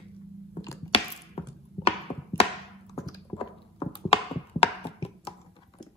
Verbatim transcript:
(no speech)